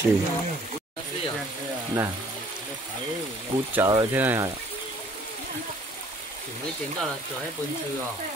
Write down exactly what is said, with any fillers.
Ừ. Nè, cú chợ thế này hả? Chuẩn bị chính là chợ hay bún sư à?